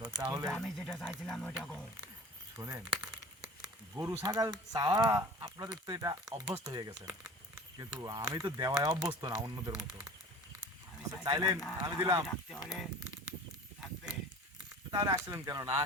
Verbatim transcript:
তাহলে আমি যেটা চাইছিলাম ওইটা গো শুনেন, গরু ছাগল চাওয়া আপনাদের তো এটা অভ্যস্ত হয়ে গেছে, কিন্তু আমি তো দেওয়ায় অভ্যস্ত না অন্যদের মতো। চাইলেন আমি দিলাম, তাহলে আসলেন কেন না?